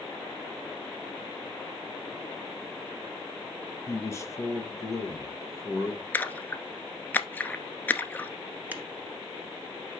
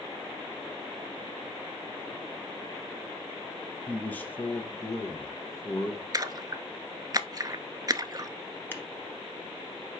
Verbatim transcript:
He was full of glory, for